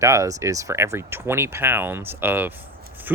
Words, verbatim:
does is for every twenty pounds of